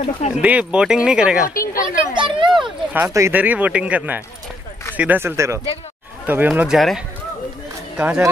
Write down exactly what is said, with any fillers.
दी boating नहीं करेगा? हाँ तो इधर ही बोटिंग करना है, सीधा चलते रहो। तो अभी हम लोग जा रहे हैं, कहाँ जा रहे हैं?